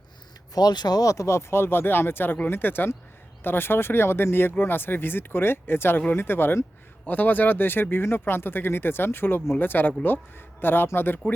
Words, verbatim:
ফলসহ অথবা ফল বাদে আমের চারাগুলো নিতে চান তারা সরাসরি আমাদের নিউ এগ্রো নার্সারি ভিজিট করে এই চারাগুলো নিতে পারেন। অথবা যারা দেশের বিভিন্ন প্রান্ত থেকে নিতে চান সুলভ মূল্যে চারাগুলো, তারা আপনাদের